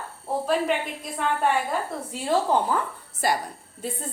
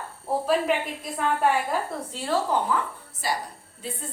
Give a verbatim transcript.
Open bracket के साथ आएगा तो zero comma seven. This is